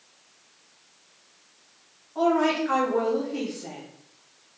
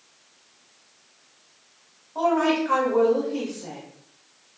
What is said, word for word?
"All right, I will," he said.